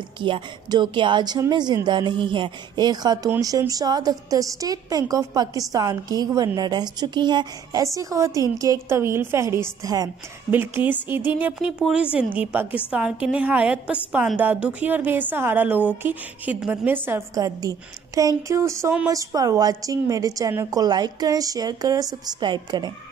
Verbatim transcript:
किया, जो कि आज हमें जिंदा नहीं है। एक खातून Shamshad Akhtar state bank of Pakistan की गवर्नर रह चुकी हैं। ऐसी ख़वातीन की एक तवील फहरिस्त है। बिल्किस ईदी ने अपनी पूरी ज़िंदगी पाकिस्तान के नहायत पसमानदा, दुखी और बेसहारा लोगों की खिदमत में सर्व कर दी। Thank you so much for watching. मेरे चैनल को लाइक करें, शेयर करें, सब्सक्राइब करें।